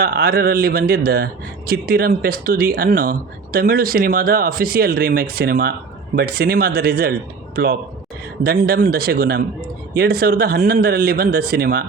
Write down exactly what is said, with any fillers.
ಆರರಲ್ಲಿ ಬಂದಿದ್ದ ಚಿತ್ತಿರಂ ಪೆಸ್ತುದಿ ಅನ್ನೋ ತಮಿಳು ಸಿನಿಮಾದ ಅಫಿಷಿಯಲ್ ರೀಮೇಕ್ ಸಿನಿಮಾ. ಬಟ್ ಸಿನಿಮಾದ ರಿಸಲ್ಟ್ ಫ್ಲಾಪ್. ದಂಡಂ ದಶಗುಣಂ ಎರಡು ಸಾವಿರದ ಹನ್ನೊಂದರಲ್ಲಿ ಬಂದ ಸಿನಿಮಾ.